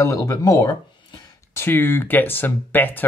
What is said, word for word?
a little bit more to get some better